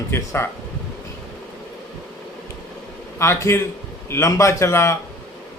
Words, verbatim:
के साथ। आखिर लंबा चला